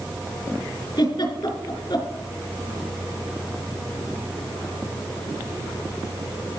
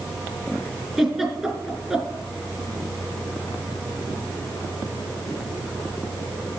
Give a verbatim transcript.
(no speech)